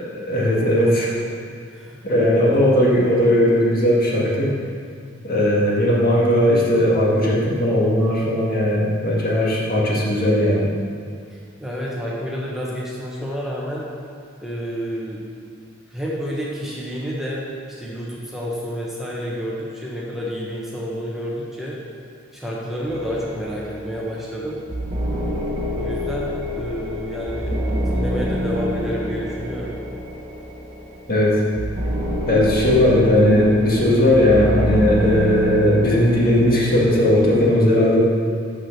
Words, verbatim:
Evet, evet. Eee, ama o da o da güzel bir şarkı. Eee, yine Manga, işte Hakim Cepkin'den Oğlumlar falan, yani bence her parçası güzel yani. Ya evet, Hakim'le de biraz geç tanışmama rağmen eee, hem böyle kişiliğini de işte YouTube sağ olsun vesaire gördükçe, ne kadar iyi bir insan olduğunu gördükçe şarkılarını da daha çok merak etmeye başladım. O yüzden eee, yani dinlemeye de devam ederim diye düşünüyorum. Evet. Ya şey var, bir tane bir söz var ya, hani eee, bizim dinlediğimiz kişiler mesela ortak temamız herhalde